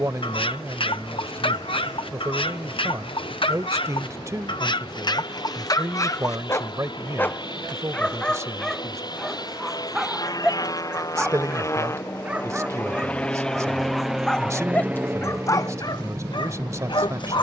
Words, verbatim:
one in the morning and one in the afternoon. With the remaining time, load steamed two onto four and three requiring some breaking in before getting to series boosting. Spilling of blood with skewer drives, et cetera, and soon, for me at least, the most gruesome satisfaction